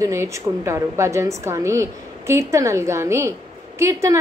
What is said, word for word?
నేర్చుకుంటారు. భజన్స్ కానీ కీర్తనలు కానీ కీర్తన